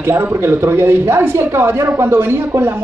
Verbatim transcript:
Claro, porque el otro día dije, ay, sí, el caballero cuando venía con la